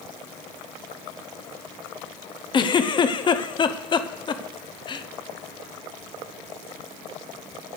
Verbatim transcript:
(no speech)